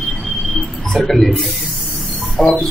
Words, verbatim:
Circle ले लिया। अब आप